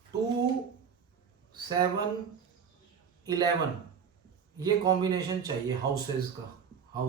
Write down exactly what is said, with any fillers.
To seven eleven ये combination चाहिए houses का।